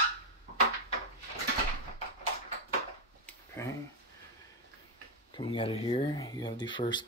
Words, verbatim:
Okay. Coming out of here, you have the first